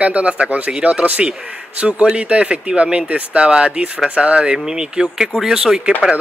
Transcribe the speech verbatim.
cantando hasta conseguir otro. Sí, su colita efectivamente estaba disfrazada de Mimikyu. Qué curioso y qué paradójico